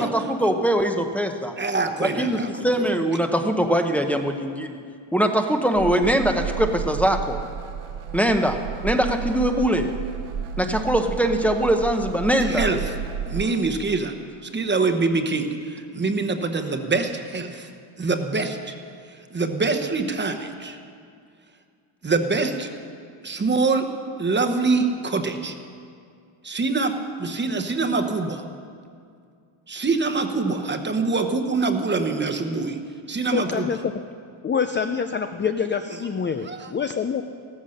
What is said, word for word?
Unatafuta upewe hizo pesa, lakini usiseme unatafutwa kwa ajili ya jambo jingine. Unatafutwa na wewe, nenda kachukue pesa zako, nenda nenda katibiwe bure, na chakula hospitali ni cha bure Zanzibar. Nenda health. Mimi sikiza, sikiza wewe B B King, mimi napata the best health, the best, the best retirement, the best small lovely cottage. Sina sina sina makubwa, sina makubwa, hata mguu wa kuku nakula mimi asubuhi. Sina makubwa. Wewe Samia sana kupiga simu wewe. Wewe Samia